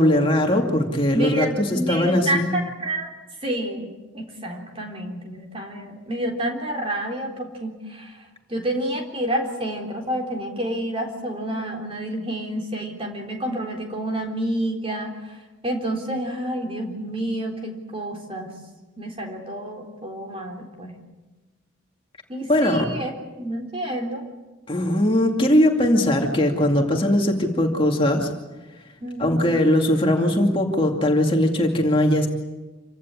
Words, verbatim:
raro porque los Me, gatos me estaban dio tanta así. rabia, sí, exactamente. Yo estaba, me dio tanta rabia porque yo tenía que ir al centro, ¿sabes? Tenía que ir a hacer una, una diligencia y también me comprometí con una amiga. Entonces, ay, Dios mío, qué cosas. Me salió todo, todo mal, pues. Y Bueno, sigue, no entiendo. mm, quiero yo pensar que cuando pasan ese tipo de cosas, Ujú. aunque lo suframos un poco, tal vez el hecho de que no haya